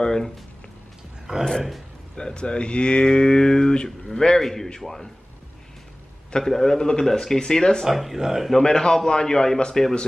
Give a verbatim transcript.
Hi. That's a huge, very huge one. Look at that. Look at this. Can you see this? I, you know. No matter how blind you are, you must be able to see.